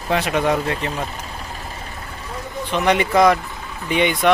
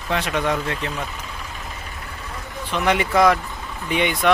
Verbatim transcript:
पैंसठ हज़ार रुपये कीमत। सोनालिका डी आई सात